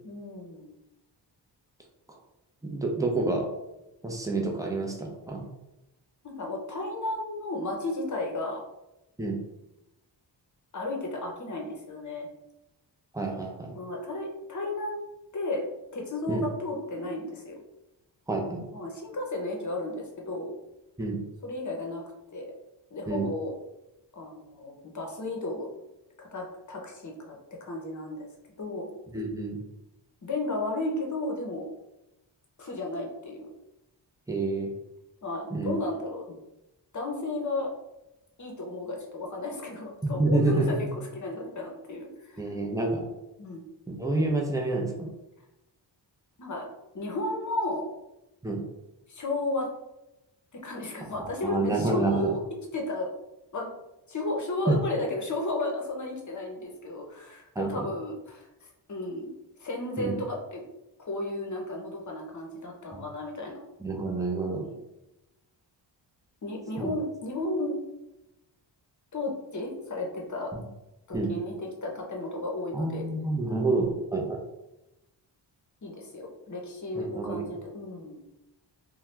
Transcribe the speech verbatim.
うん。ど、どこがおすすめとかありましたか？なんかこう台南の街自体がうん。歩いてて飽きないんですよね。はいはいはまあ、台、台南って鉄い。道が通うん。ってないんですよ。はいはまあ、新幹線の駅はあるんですけど、い。うん。それ以外がなくて、で、ほうん。ぼ、あの、バス移動かタタクシーかって感じなんですけど、うん。便が悪いけど、でも苦じゃないっていう。えー、まあ、どうなんうん。だろう。男性がいいと思うかちょっとわかんないですけど、多分女の人は結構好きなんじゃないかなっていう。えー、なんか、うん。どういう街並みなんですか？なんか、日本のうん。昭和って感じですかね。まあ私もああ、別になるほど、なるほど。昭和を生きてた、まあ、昭和、昭和生まれだけど、昭和はそんなに生きてないんですけど、でもなるほど。多分、うん、戦前とうん。かってこういうなんかのどかな感じだったのかなみたいな。なるほど、なるほど。に、日本、そうなんです。日本統治されてた時うん。にできた建物が多いああ、ので、なるほど。はいはい。いいですよ。歴史なるほど。を感じて。うん。